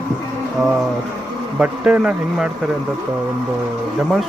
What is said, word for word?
ಬಟ್ಟೆನ ಹೆಂಗೆ ಮಾಡ್ತಾರೆ ಅಂತ ಒಂದು ಡೆಮಾನ್ಸ್ಟ್ರೇಟ್